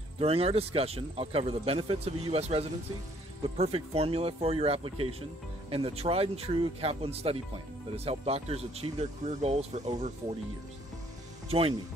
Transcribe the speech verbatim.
During our discussion, I'll cover the benefits of a U S residency, the perfect formula for your application, and the tried and true Kaplan study plan that has helped doctors achieve their career goals for over forty years. Join me